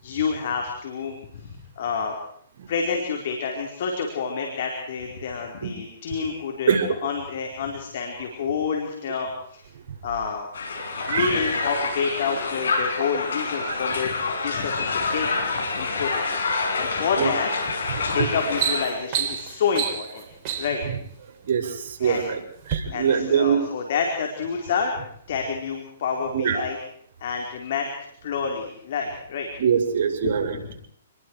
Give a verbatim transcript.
you have to uh, present your data in such a format that the, the, the team could uh, un- uh, understand the whole uh, uh, meaning of data, the, the whole reasons for the discussions of data input. And for that, data visualization is so important, right? Yes, you are And right. and Le- uh, Then, for that, the tools are Tableau, Power B I, and Matplotlib, right? Right. yes, yes, you are right.